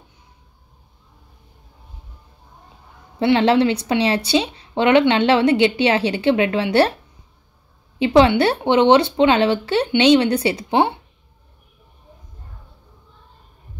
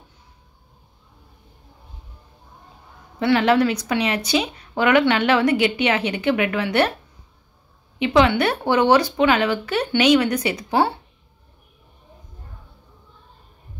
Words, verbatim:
இப்போ நல்லா வந்து மிக்ஸ் பண்ணியாச்சு. ஓரளவுக்கு நல்லா வந்து கெட்டியாகி இருக்குது ப்ரெட் வந்து. இப்போ வந்து ஒரு ஒரு ஸ்பூன் அளவுக்கு நெய் வந்து சேர்த்துப்போம்.